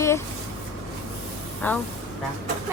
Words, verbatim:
เอา